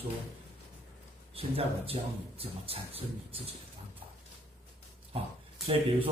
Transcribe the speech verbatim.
说，现在我教你怎么产生你自己的方法。好，所以比如说。